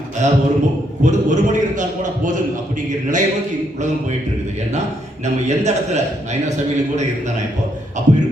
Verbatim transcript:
அதாவது ஒரு ஒரு ஒரு மணி இருந்தால் கூட போதும் அப்படிங்கிற நிலையை நோக்கி உலகம் போயிட்டு இருக்குது. ஏன்னா நம்ம எந்த இடத்துல நைனா சபையில கூட இருந்தேன் இப்போ அப்போ